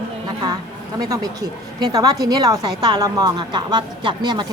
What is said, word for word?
นะคะก็ไม่ต้องไปขีดเพียงแต่ว่าทีนี้เราสายตาเรามองอะกะว่าจากเนี่ยมา